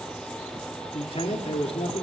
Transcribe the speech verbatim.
Lieutenant, there was nothing